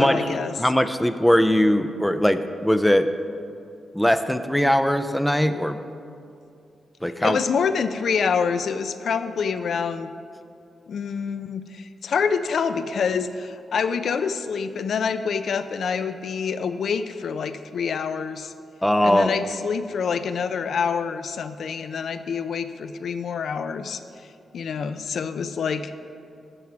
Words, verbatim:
much, how much sleep were you, or like, was it less than three hours a night, or like how? It was more than three hours. It was probably around, mm, it's hard to tell because I would go to sleep and then I'd wake up and I would be awake for like three hours. Oh. And then I'd sleep for like another hour or something, and then I'd be awake for three more hours, you know, so it was like,